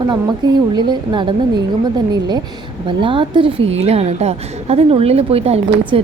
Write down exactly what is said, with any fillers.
നമുക്ക് ഈ ഉള്ളിൽ നടന്ന് നീങ്ങുമ്പോൾ തന്നെ ഇല്ലേ വല്ലാത്തൊരു ഫീലാണ് കേട്ടോ. അതിനുള്ളിൽ പോയിട്ട് അനുഭവിച്ച്